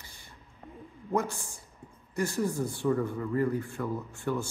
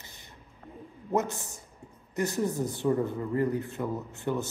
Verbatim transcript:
what's, this is a sort of a really phil, philosophical